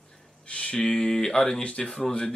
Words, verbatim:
și are niște frunze